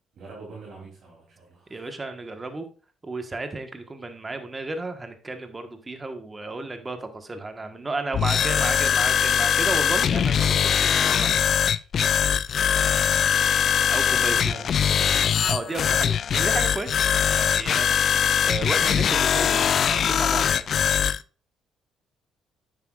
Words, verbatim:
جربوا بن العميد سوا ان شاء الله. يا باشا نجربه، وساعتها يمكن يكون بن- معايا بنيه غيرها، هنتكلم برضو فيها واقول لك بقى تفاصيلها. انا من نوع- انا مع كده مع كده مع كده مع كده والله انا او كوبايتين. اه دي اول حاجه، دي حاجه كويسه يعني. آه، وقت ما ناكل